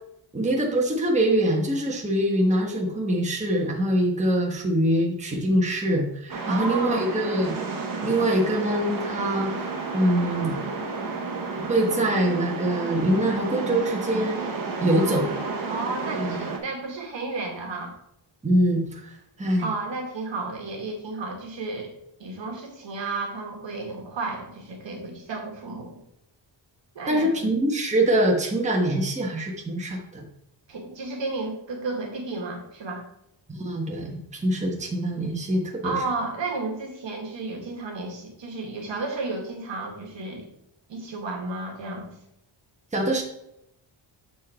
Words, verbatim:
离得不是特别远，就是属于云南省昆明市，然后一个属于曲靖市，然后另外一个另外一个呢，它嗯会在那个云南和贵州之间游走。哦，那其那不是很远的哈。嗯，哎，哦，那挺好的，也也挺好，就是有什么事情啊，他们会很快，就是可以回去照顾父母。那但是平时的情感联系还是挺少的。肯就是跟你哥哥和弟弟嘛，是吧？嗯，对，平时的情感联系特别少。哦，那你们之前就是有经常联系，就是有小的时候有经常就是一起玩吗？这样子。小的时